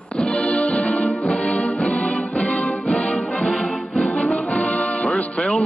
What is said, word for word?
First film